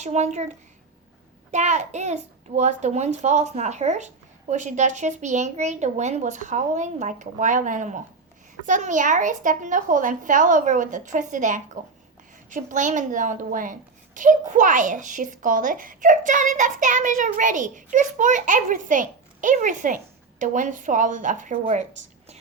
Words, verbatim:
She wondered that is was the wind's fault, not hers. Would the Duchess be angry? The wind was howling like a wild animal. Suddenly, Ariel stepped in the hole and fell over with a twisted ankle. She blamed it on the wind. "Keep quiet," she scolded. "You've done enough damage already. You're spoiled everything, everything." The wind swallowed up her words.